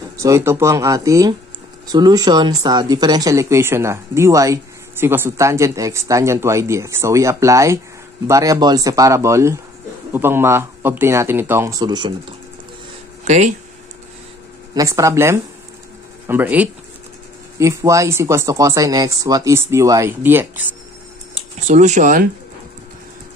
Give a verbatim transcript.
So, ito po ang ating solution sa differential equation na dy is equals to tangent x, tangent y dx. So, we apply variable separable upang ma-obtain natin itong solution na ito. Okay? Next problem. Number eight. If y is equals to cosine x, what is dy dx? Solution.